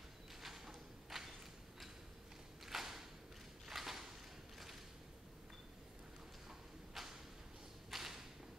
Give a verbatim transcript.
(no speech)